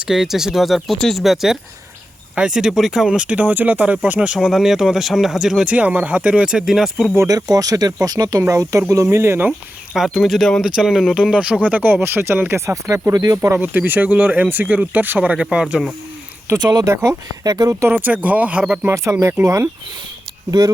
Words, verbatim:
আজকে এইচএসসি দু হাজার পঁচিশ ব্যাচের আইসিটি পরীক্ষা অনুষ্ঠিত হয়েছিল, তার ওই প্রশ্নের সমাধান নিয়ে তোমাদের সামনে হাজির হয়েছি। আমার হাতে রয়েছে দিনাজপুর বোর্ডের ক সেটের প্রশ্ন, তোমরা উত্তরগুলো মিলিয়ে নাও। আর তুমি যদি আমাদের চ্যানেলে নতুন দর্শক হয়ে থাকো অবশ্যই চ্যানেলকে সাবস্ক্রাইব করে দিও পরবর্তী বিষয়গুলোর এমসিকিউর উত্তর সবার আগে পাওয়ার জন্য। তো চলো দেখো, একের উত্তর হচ্ছে ঘ হারবার্ট মার্শাল ম্যাকলুহান, দুয়ের